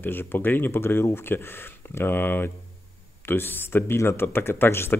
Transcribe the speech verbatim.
опять же, по горению, по гравировке. То есть стабильно, так, также стабильно